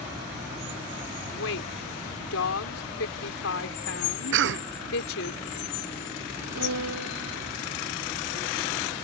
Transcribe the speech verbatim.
Weight, dogs fifty-five pounds, bitches